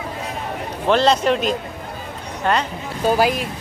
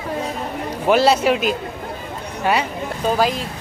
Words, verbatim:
बोलला शेवटी हा. तो भाई